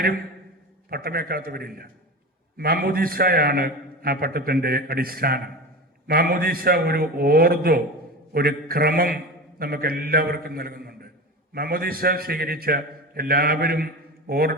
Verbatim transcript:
ആരും പട്ടമേക്കാത്തവരില്ല. മാമോദീസയാണ് ആ പട്ടത്തിൻ്റെ അടിസ്ഥാനം. മാമോദീസ ഒരു ഓർദോ, ഒരു ക്രമം നമുക്ക് എല്ലാവർക്കും നൽകുന്നുണ്ട്. മാമോദീസ സ്വീകരിച്ച എല്ലാവരും ഓർ